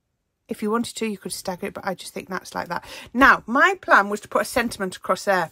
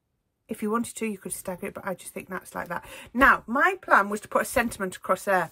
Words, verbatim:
If you wanted to, you could stagger it, but I just think that's like that. Now, my plan was to put a sentiment across there.